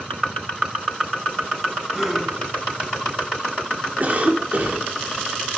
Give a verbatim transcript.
(no speech)